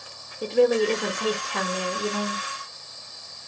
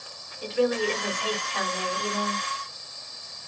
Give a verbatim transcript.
It really is a safe town there, you know.